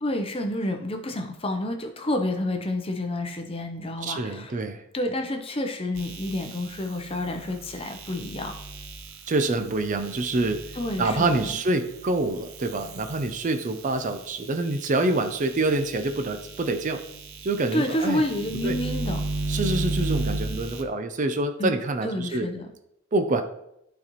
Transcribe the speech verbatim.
对，是的，就忍就不想放，因为就特别特别珍惜这段时间，你知道吧？是，对。对，但是确实你一点钟睡和十二点睡起来不一样。确实很不一样，就是对，哪怕你是的。睡够了，对吧？哪怕你睡足八小时，但是你只要一晚睡，第二天起来就不得不得劲，就感觉对，说，就是会哎，有一个晕不对。晕的。是是是，就这种感觉，很多人都会熬夜。所以说在你嗯，看来就对，是是，的。不管